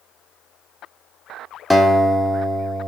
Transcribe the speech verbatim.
(no speech)